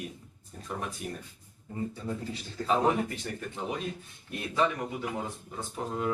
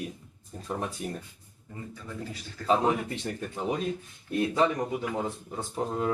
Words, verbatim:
інформаційних аналітичних технологій, і далі ми будемо розповідати